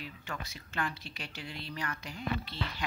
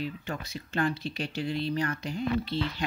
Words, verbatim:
Toxic plant की category में आते हैं। इनकी